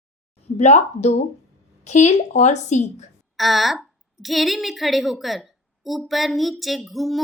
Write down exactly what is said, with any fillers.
Block दो, खेल और सीख। आप घेरे में खड़े होकर ऊपर नीचे घूमो